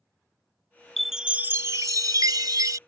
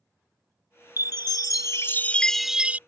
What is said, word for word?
(no speech)